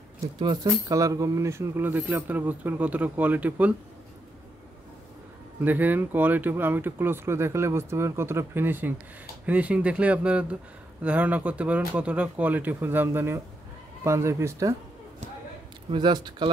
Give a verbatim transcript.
দেখতে পাচ্ছেন কালার কম্বিনেশনগুলো দেখলে আপনারা বুঝতে পারেন কতটা কোয়ালিটিফুল। দেখেন কোয়ালিটিফুল, আমি একটু ক্লোজ করে দেখালে বুঝতে পারবেন কতটা ফিনিশিং। ফিনিশিং দেখলে আপনারা ধারণা করতে পারবেন কতটা কোয়ালিটিফুল জামদানি পাঞ্জাবি পিসটা। আমি জাস্ট কালার